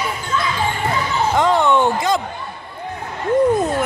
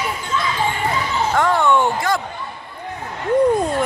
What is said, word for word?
Oh, go. Ooh.